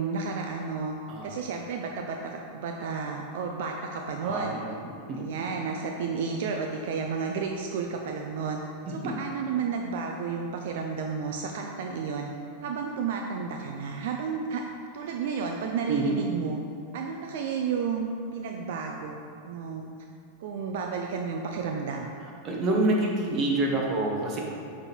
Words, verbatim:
nakaraan mo. Kasi Oo. siyempre bata-bata bata or bata ka pa nun. Oo. Ganyan, nasa teenager o di kaya mga grade school ka pa lang nun. So paano naman nagbago yung pakiramdam mo sa kantang iyon habang tumatanda ka na? Habang ha, tulad ngayon, pag naririnig mo, ano na kaya yung pinagbago? No? Kung babalikan mo yung pakiramdam. Nung naging teenager ako, kasi